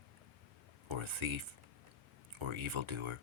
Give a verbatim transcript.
or a thief, or evildoer.